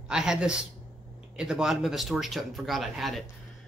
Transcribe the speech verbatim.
I had this at the bottom of a storage tote and forgot I'd had it.